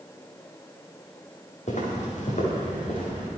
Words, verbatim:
(no speech)